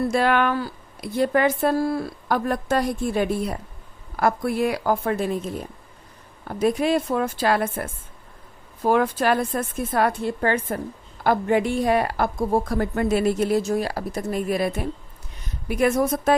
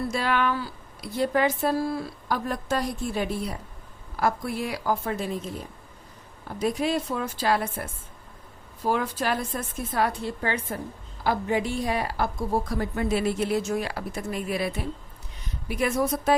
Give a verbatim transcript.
And uh, ये person अब लगता है कि रेडी है आपको ये ऑफर देने के लिए। आप देख रहे हैं फोर ऑफ चैलिसेस, फोर ऑफ चैलिसेस के साथ ये पर्सन अब रेडी है आपको वो कमिटमेंट देने के लिए जो ये अभी तक नहीं दे रहे थे। बिकॉज हो सकता है